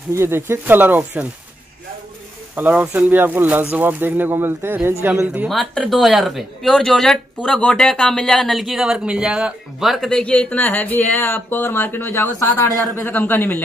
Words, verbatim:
ये देखिए colour option, colour option भी आपको लाजवाब देखने को मिलते हैं। रेंज क्या मिलती है? मात्र दो हजार रूपए। प्योर जॉर्जेट, पूरा गोटे का काम मिल जाएगा, नलकी का वर्क मिल जाएगा। वर्क देखिए इतना हैवी है, आपको अगर मार्केट में जाओगे सात आठ हजार रूपए से कम का नहीं मिलेगा।